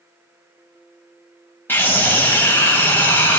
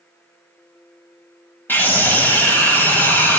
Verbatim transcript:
(no speech)